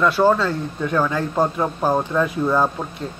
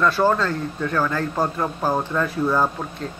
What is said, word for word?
razón, entonces se van a ir para otra, para otra ciudad porque